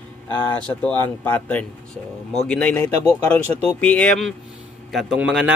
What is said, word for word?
uh, sa tuang pattern. So mo ginay nahitabo karon sa two P M kadtong mga